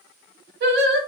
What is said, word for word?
(no speech)